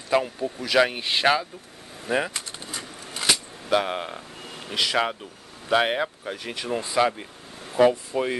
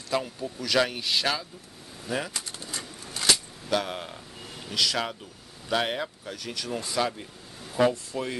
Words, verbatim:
está um pouco já inchado, né? Da, inchado da época, a gente não sabe qual foi